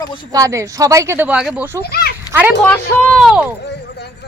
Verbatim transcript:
কাদের সবাইকে দেবো, আগে বসুক। আরে বসো।